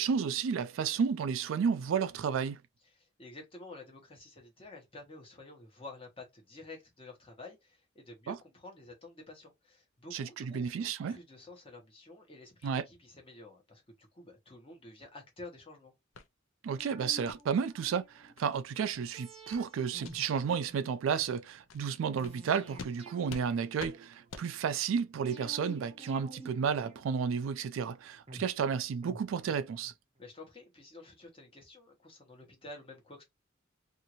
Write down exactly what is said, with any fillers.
change aussi la façon dont les soignants voient leur travail. Et exactement, la démocratie sanitaire, elle permet aux soignants de voir l'impact direct de leur travail et de mieux D'accord. comprendre les attentes des patients. C'est Beaucoup que du trouvent bénéfice, aussi ouais. plus de sens à leur mission et l'esprit Ouais. d'équipe il s'améliore parce que du coup, bah, tout le monde devient acteur des changements. OK, bah, ça a l'air pas mal tout ça. Enfin, en tout cas, je suis pour que ces petits changements, ils se mettent en place, heu, doucement dans l'hôpital pour que du coup, on ait un accueil plus facile pour les personnes, bah, qui ont un petit peu de mal à prendre rendez-vous et cetera. En tout cas, je te remercie beaucoup pour tes réponses. Bah, je t'en prie, puis si dans le futur tu as une question hein, concernant l'hôpital ou même quoi que